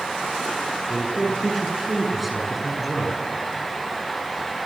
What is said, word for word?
The report features three percent of that work.